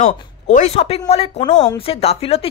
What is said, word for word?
ওই শপিং মলের কোনো অংশে গাফিলতি